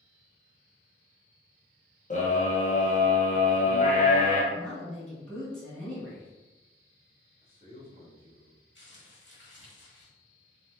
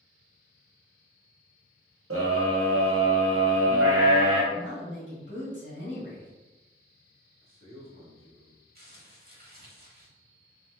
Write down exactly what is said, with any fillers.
Uh, Not when making boots, at any rate. Salesman joke.